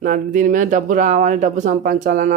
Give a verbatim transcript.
నాకు దీని మీద డబ్బు రావాలి, డబ్బు సంపాదించాలన్న